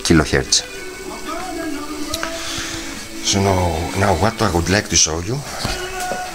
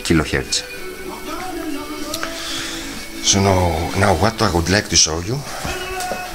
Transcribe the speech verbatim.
kilohertz. So now, now what I would like to show you